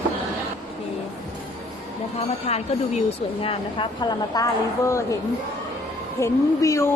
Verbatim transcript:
นะคะมาทานก็ดูวิวสวยงามนะคะพารามาต้าริเวอร์เห็นเห็นวิว